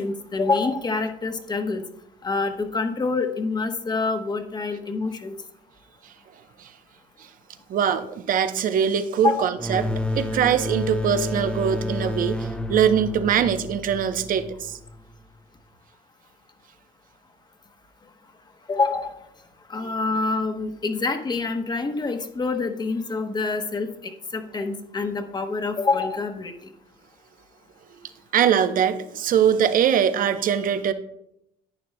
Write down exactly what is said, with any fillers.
The main character struggles uh, to control immense uh, volatile emotions. Wow, that's a really cool concept. It ties into personal growth in a way, learning to manage internal status. Um, exactly, I'm trying to explore the themes of the self acceptance and the power of vulnerability. I love that. So the A I art generator